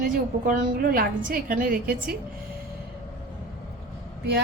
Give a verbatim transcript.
এই যে উপকরণগুলো লাগছে এখানে রেখেছি।